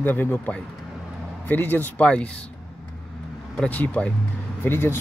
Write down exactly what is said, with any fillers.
Ainda ver meu pai. Feliz Dia dos Pais. Pra ti, pai. Feliz Dia dos